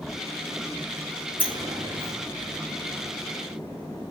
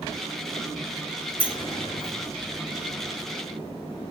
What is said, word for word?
(no speech)